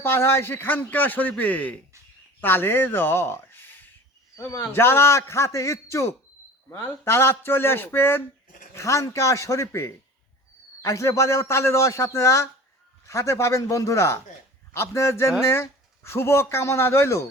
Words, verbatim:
পাঠাইছি খানকা শরীফে তালে রস। যারা খাতে ইচ্ছুক তারা চলে আসবেন খানকা শরীফে। আসলে বাদে তালে রস আপনারা খাতে পাবেন বন্ধুরা। আপনাদের জন্য শুভ কামনা রইল।